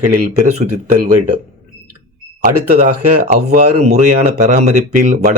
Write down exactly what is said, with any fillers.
களில் பிரசுரித்தல் வேண்டும். அடுத்ததாக, அவ்வாறு முறையான பராமரிப்பில் வட